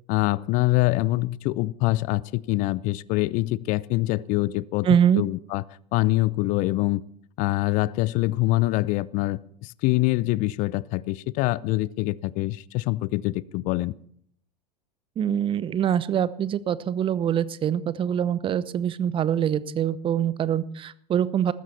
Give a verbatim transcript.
আ আপনার আ এমন কিছু অভ্যাস আছে কিনা? বিশেষ করে এই যে ক্যাফেইন জাতীয় যে হু, পদার্থ হু। বা পানীয়গুলো এবং আ রাতে আসলে ঘুমানোর আগে আপনার স্ক্রিনের যে বিষয়টা থাকে সেটা যদি থেকে থাকে সেটা সম্পর্কে যদি একটু বলেন? উম না আসলে আপনি যে কথাগুলো বলেছেন, কথাগুলো আমার কাছে ভীষণ ভালো লেগেছে এবং কারণ ওরকম ভা